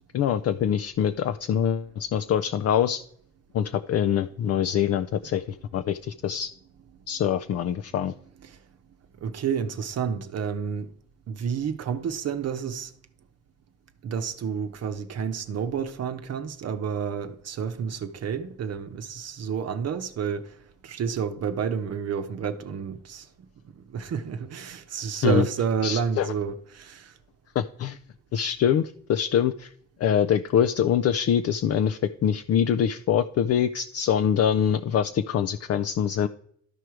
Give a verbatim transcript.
Genau, und da bin ich mit achtzehn, neunzehn aus Deutschland raus und habe in Neuseeland tatsächlich nochmal richtig das Surfen angefangen. Okay, interessant. Ähm, wie kommt es denn, dass es, dass du quasi kein Snowboard fahren kannst, aber Surfen ist okay? Ähm, ist es so anders? Weil du stehst ja auch bei beidem irgendwie auf dem Brett und Mhm. surfst da lang Stimmt. so. Das stimmt, das stimmt. Äh, der größte Unterschied ist im Endeffekt nicht, wie du dich fortbewegst, sondern was die Konsequenzen sind.